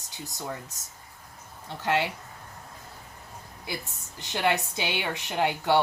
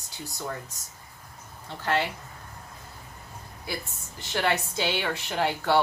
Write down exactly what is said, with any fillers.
Two Swords. Okay? It's, should I stay or should I go?